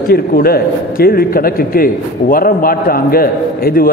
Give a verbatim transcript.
கூட கேள்வி கணக்குக்கு வர மாட்டாங்க. இது